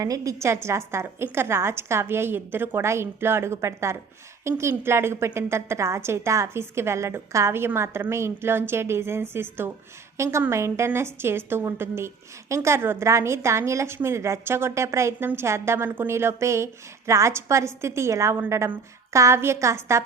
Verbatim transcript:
అని డిశ్చార్జ్ రాస్తారు. ఇంకా రాజ్ కావ్య ఇద్దరు కూడా ఇంట్లో అడుగు పెడతారు. ఇంక ఇంట్లో అడుగు పెట్టిన తర్వాత రాజ్ అయితే ఆఫీస్కి వెళ్ళడు. కావ్య మాత్రమే ఇంట్లోంచే డిజైన్స్ ఇస్తూ ఇంకా మెయింటెనెన్స్ చేస్తూ ఉంటుంది. ఇంకా రుద్రాని ధాన్యలక్ష్మిని రెచ్చగొట్టే ప్రయత్నం చేద్దామనుకునే లోపే రాజ్ పరిస్థితి ఎలా ఉండడం, కావ్య కాస్త